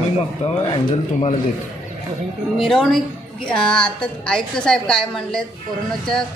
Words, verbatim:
मी मग angle तुम्हाला देतो. मिरवणूक आता आयुक्त साहेब काय म्हणलेत, कोरोनाच्या